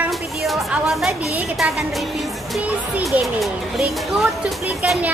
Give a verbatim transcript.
Video awal tadi kita akan review P C gaming. Berikut cuplikannya.